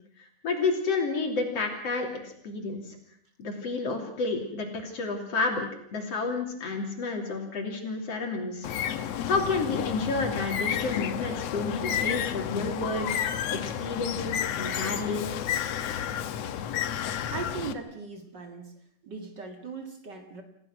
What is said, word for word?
But we still need the tactile experience, the feel of clay, the texture of fabric, the sounds and smells of traditional ceremonies. How can we ensure that digital methods don't replace the real world experiences entirely? I think the key is balance. Digital tools can rep-